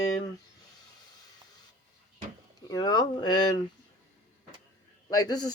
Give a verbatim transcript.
and you know, and like this is